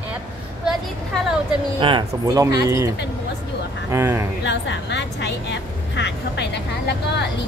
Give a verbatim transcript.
แอปเพื่อที่ถ้าเราจะมีสมมุติเรามีที่จะเป็นโพสต์อยู่อะค่ะเราสามารถใช้แอปผ่านเข้าไปนะคะแล้วก็